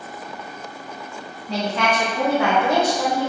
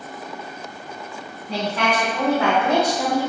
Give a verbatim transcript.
Manufactured only by British W